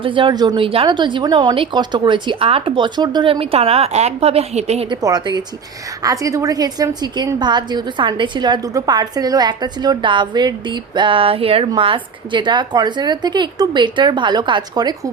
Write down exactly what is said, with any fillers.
ঘটে যাওয়ার জন্যই। জানো তো জীবনে অনেক কষ্ট করেছি, আট বছর ধরে আমি টানা একভাবে হেঁটে হেঁটে পড়াতে গেছি। আজকে দুপুরে খেয়েছিলাম চিকেন ভাত, যেহেতু সানডে ছিল, আর দুটো পার্সেল এলো। একটা ছিল ডাভের ডিপ হেয়ার মাস্ক, যেটা কন্ডিশনার থেকে একটু বেটার ভালো কাজ করে, খুব